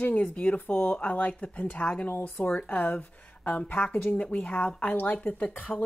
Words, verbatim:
Is beautiful. I like the pentagonal sort of um, packaging that we have. I like that the color